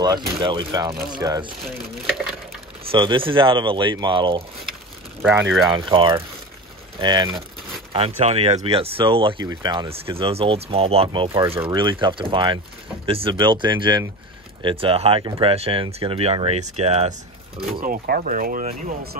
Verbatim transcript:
Lucky that we found this, guys. So this is out of a late model roundy round car, and I'm telling you guys, we got so lucky we found this, because those old small block Mopars are really tough to find. This is a built engine. It's a high compression. It's going to be on race gas. This old carburetor older than you also.